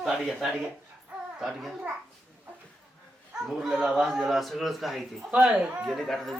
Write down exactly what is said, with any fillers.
ताडग्या ताडग्या ताडग्या मोरल्याला वाजल्याला सगळंच काय ते गेले काढतात.